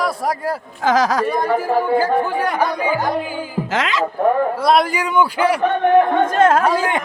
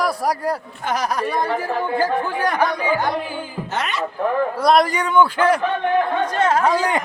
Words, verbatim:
সাগে লালজির মুখে খুঁজে হালি হালি হ্যাঁ লালজির মুখে খুঁজে হালি